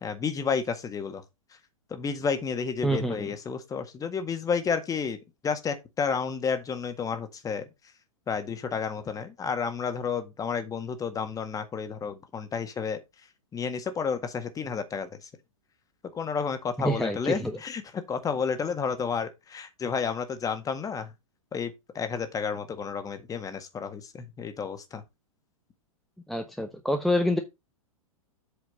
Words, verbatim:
অ্যা beach bike আছে যেগুলো। তো বিচ বাইক নিয়ে দেখি যে হুম, বের হুম, হয়ে হুম। গেছে, বুঝতে পারছো? যদিও বিচ বাইকে আরকি জাস্ট একটা রাউন্ড দেওয়ার জন্যই তোমার হচ্ছে প্রায় দুইশ টাকার মতো নেয়। আর আমরা ধরো আমার এক বন্ধু তো দাম-দর না করেই ধরো ঘন্টা হিসেবে নিয়ে নিছে। পরে ওর কাছে এসে তিন হাজার টাকা চাইছে। তো কোন রকমে কথা বলে হ্যাঁ, কি টলে বলো? কথা বলে টলে ধরো তোমার যে ভাই আমরা তো জানতাম না। ওই এক হাজার টাকার মতো কোন রকমে দিয়ে ম্যানেজ করা হইছে। এই তো অবস্থা। আচ্ছা, আচ্ছা। কক্সবাজার কিন্তু